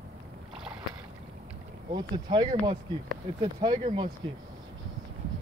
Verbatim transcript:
Oh, it's a tiger muskie. It's a tiger muskie.